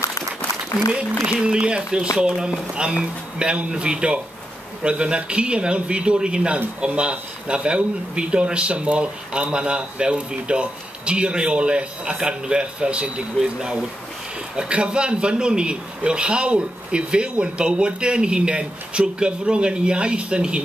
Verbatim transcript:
Medhiliaeth yw sôn am, am mewn fido. Roedd yna ci y mewn fidwr ei hunan, ond mae yna fewn fido resymol a mae yna fewn fido direolaeth ac anferth fel sy'n digwydd nawr. Y cyfan fynnwn ni yw'r hawl i fyw yn bywydau'n hunain trwy gyfrwng yn iaith yn hunain.